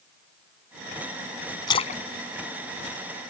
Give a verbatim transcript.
(no speech)